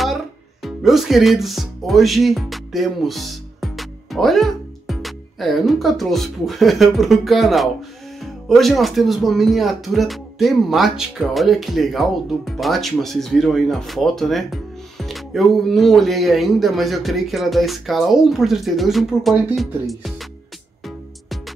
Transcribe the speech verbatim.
Meus queridos, hoje temos, olha, é, eu nunca trouxe para o canal. Hoje nós temos uma miniatura temática, olha que legal, do Batman, vocês viram aí na foto, né? Eu não olhei ainda, mas eu creio que ela é da escala ou um por trinta e dois ou um por quarenta e três.